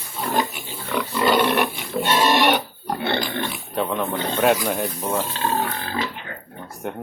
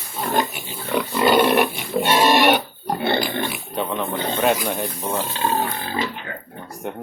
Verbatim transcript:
Та вона в мене вредна геть була.